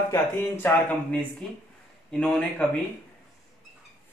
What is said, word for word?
क्या थी इन चार कंपनीज की, इन्होंने कभी